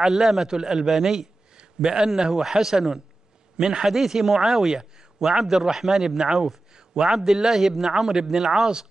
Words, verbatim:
علامة الألباني بأنه حسن من حديث معاوية وعبد الرحمن بن عوف وعبد الله بن عمرو بن العاص